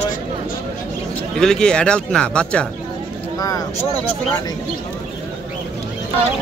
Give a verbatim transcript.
এগুলো কি অ্যাডাল্ট না বাচ্চা?